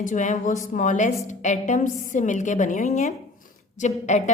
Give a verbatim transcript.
जो है वो स्मॉलेस्ट एटम्स से मिलके बनी हुई हैं। जब एटम